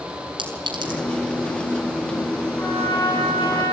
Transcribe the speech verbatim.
(no speech)